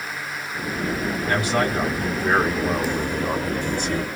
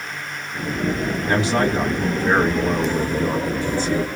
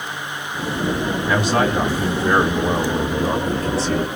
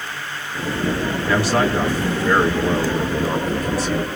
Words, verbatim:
Campsite not very well lit up, you can see it.